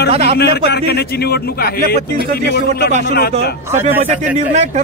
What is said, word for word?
आपल्या पत्नीची निवडणूक आहे, आपल्या पत्नीचं जे शेवटचं भाषण होतं सभेमध्ये ते निर्णायक